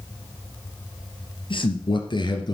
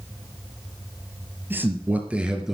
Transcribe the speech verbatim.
Listen, what they have done.